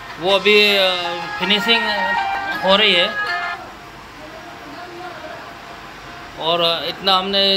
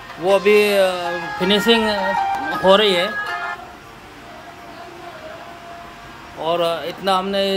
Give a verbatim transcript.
वो अभी फिनिशिंग हो रही है। और इतना हमने